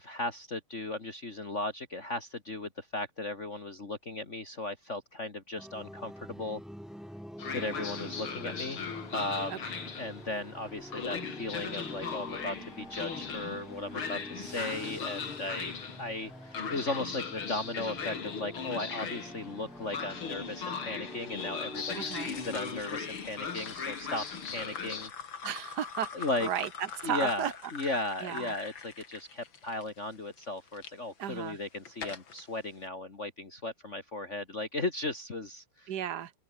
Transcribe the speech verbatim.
has to do, I'm just using logic, it has to do with the fact that everyone was looking at me, so I felt kind of just uncomfortable that everyone was looking at me. Um, and then obviously that feeling of like, oh, I'm about to be judged for what I'm about to say, and I, I, it was almost like the domino effect of like, oh, I obviously look like I'm nervous and panicking, and now everybody sees that I'm nervous and panicking, so stop panicking. Like, right, that's tough. Yeah, yeah, yeah, yeah. It's like it just kept piling onto itself, where it's like, oh, clearly uh-huh. they can see I'm sweating now and wiping sweat from my forehead. Like, it just was. Yeah.